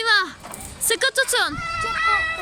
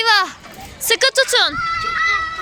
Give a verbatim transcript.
Eyvah! Sıkı tutun.